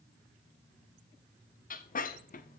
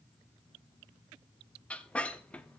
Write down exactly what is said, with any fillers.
(no speech)